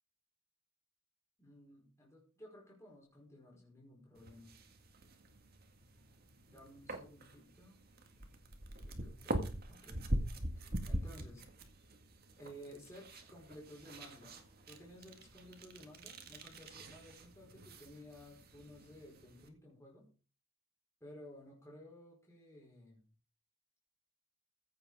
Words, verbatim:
Mm, entonces, yo creo que podemos continuar sin ningún problema. Dame un segundito. Entonces, eh, sets completos de manga. ¿Tú tienes sets completos de manga? Me contaste, me habías contado que tú tenías unos de Infinity, un juego, pero no creo que